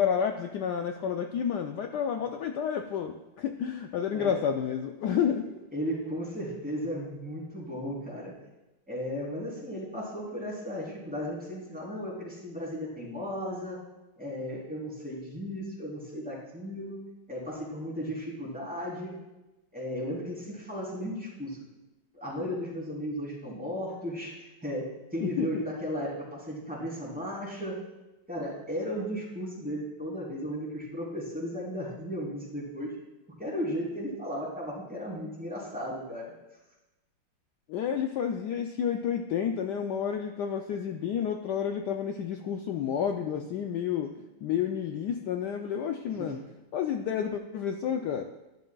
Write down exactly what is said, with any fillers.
Era lápis aqui na, na escola daqui, mano, vai pra lá, volta pra Itália, pô. Mas era engraçado mesmo. Ele com certeza é muito bom, cara. É, mas assim, ele passou por essa dificuldade, não precisa ensinar, não, eu cresci em Brasília teimosa, é, eu não sei disso, eu não sei daquilo, é, passei por muita dificuldade. É, eu lembro que ele sempre falava esse mesmo discurso. A maioria dos meus amigos hoje estão mortos, é, quem viveu naquela época passa de cabeça baixa. Cara, era o discurso dele toda vez. Eu lembro que os professores ainda riam disso depois, porque era o jeito que ele falava, acabava que era muito engraçado, cara. É, ele fazia esse oitocentos e oitenta, né? Uma hora ele tava se exibindo, outra hora ele tava nesse discurso mórbido, assim, meio, meio niilista, né? Eu falei, oxe, mano, faz ideia do professor, cara.